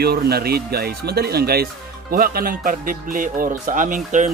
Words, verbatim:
pure na reed guys. Madali lang guys. Kuha ka ng pardible or sa aming term